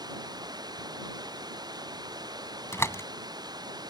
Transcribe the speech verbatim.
(no speech)